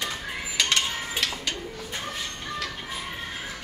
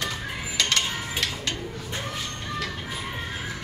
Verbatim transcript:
(no speech)